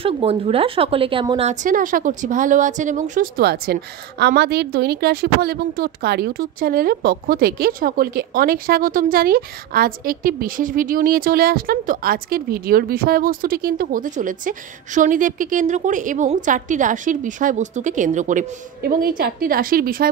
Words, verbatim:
দর্শক বন্ধুরা সকলে কেমন আছেন? আশা করছি ভালো আছেন এবং সুস্থ আছেন। আমাদের দৈনিক রাশিফল এবং টোটকার ইউটিউব চ্যানেলের পক্ষ থেকে সকলকে অনেক স্বাগতম জানিয়ে আজ একটি বিশেষ ভিডিও নিয়ে চলে আসলাম। তো আজকের ভিডিওর বিষয়বস্তুটি কিন্তু হতে চলেছে শনিদেবকে কেন্দ্র করে এবং চারটি রাশির বিষয়বস্তুকে কেন্দ্র করে, এবং এই চারটি রাশির বিষয়